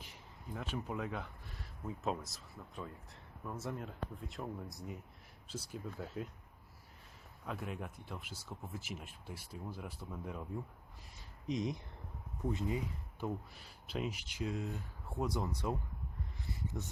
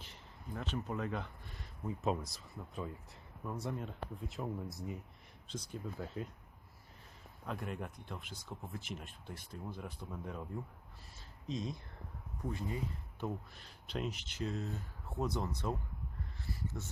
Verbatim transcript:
I na czym polega mój pomysł na projekt? Mam zamiar wyciągnąć z niej wszystkie bebechy, agregat i to wszystko powycinać tutaj z tyłu, zaraz to będę robił. I później tą część chłodzącą